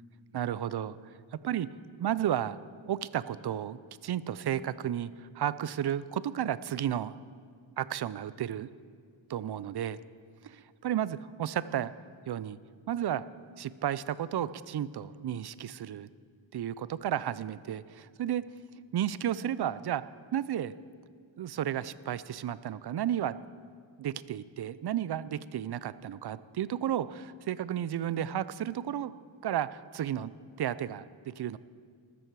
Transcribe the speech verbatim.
なるほど。やっぱりまずは起きたことをきちんと正確に把握することから次のアクションが打てると思うので、やっぱりまずおっしゃったように、まずは失敗したことをきちんと認識するっていうことから始めて、それで認識をすれば、じゃあなぜそれが失敗してしまったのか、何はできていて何ができていなかったのかっていうところを正確に自分で把握するところから次の手当てができるの